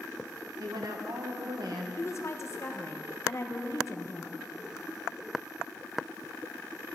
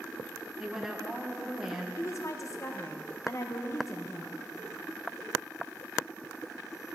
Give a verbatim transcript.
We went out all over the land. He was my discovery, and I believed in him.